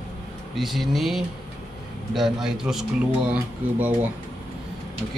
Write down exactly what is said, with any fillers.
di sini dan air terus keluar ke bawah. Okey.